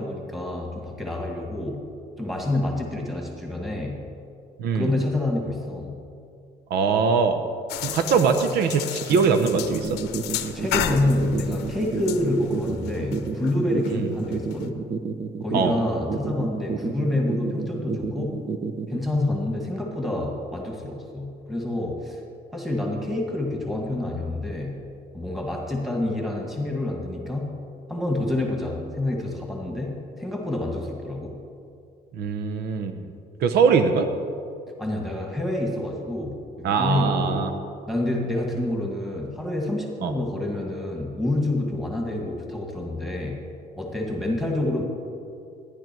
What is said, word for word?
보니까 좀 밖에 나가려고 좀 맛있는 맛집들 있잖아, 집 주변에. 그런 데 음. 찾아다니고 있어. 아, 갔던 맛집 중에 제일 기억에 남는 맛집 있어? 최근에는 내가 케이크를 먹으러 갔는데 블루베리 케이크 한 적 있었거든. 거기가 어. 찾아봤는데 구글 맵으로 평점도 좋고 괜찮아서 갔는데 생각보다 만족스러웠어. 그래서 사실 나는 케이크를 그렇게 좋아하는 편은 아니었는데 뭔가 맛집 다니기라는 취미를 만드니까 한번 도전해보자 생각이 들어서 가봤는데 생각보다 만족스럽더라고. 음, 그 서울에 있는 거야? 아니야, 내가 해외에 있어가지고. 아, 나 근데 내가 들은 거로는 하루에 삼십 분 정도 어. 걸으면은 우울증도 좀 완화되고 좋다고 들었는데 어때? 좀 멘탈적으로